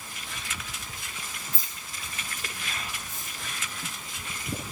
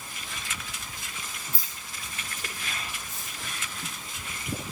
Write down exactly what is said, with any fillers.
(no speech)